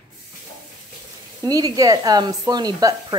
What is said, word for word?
You need to get um, Sloane butt print.